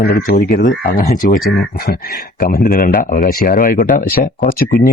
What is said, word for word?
എന്നോട് ചോദിക്കരുത്, അങ്ങനെ ചോദിച്ചൊന്നും കമന്റ് ഇടണ്ട, അവകാശി ആരോ ആയിക്കോട്ടെ. പക്ഷെ കുറച്ച് കുഞ്ഞു